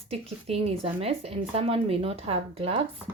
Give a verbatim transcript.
sticky thing is a mess, and someone may not have gloves.